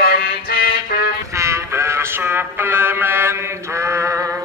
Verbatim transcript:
Suplemento